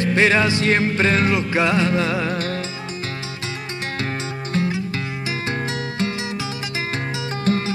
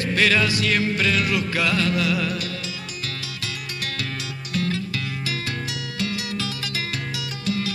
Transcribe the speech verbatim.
espera siempre enroscada.